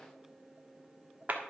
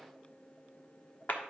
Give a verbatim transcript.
(no speech)